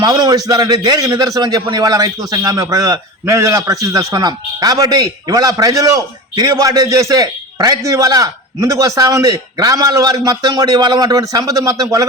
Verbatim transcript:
మౌనం వహిస్తున్నారంటే దేనికి నిదర్శనం అని చెప్పని ఇవాళ రైతు సంఘం మేము మేము ఇలా ప్రశ్నించుకున్నాం. కాబట్టి ఇవాళ ప్రజలు తిరుగుబాటు చేసే ప్రయత్నం ఇవాళ ముందుకు వస్తూ ఉంది. గ్రామాల వారికి మొత్తం కూడా ఇవాళ ఉన్నటువంటి సంపద మొత్తం కొలగ